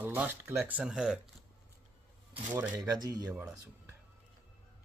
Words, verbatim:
Last collection है वो रहेगा जी ये वाला सूट।